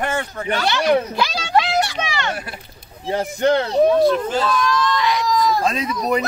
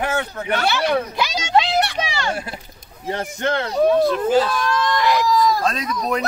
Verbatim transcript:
Harrisburg. Yes, Caleb Harrisburg. Yes, sir. That's your fish. I think the boy